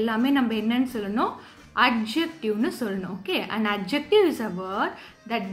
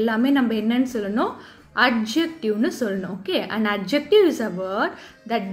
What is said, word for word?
எல்லாமே நம்ம என்னன்னு சொல்லணும் adjective னு சொல்லணும். okay, an adjective is a word that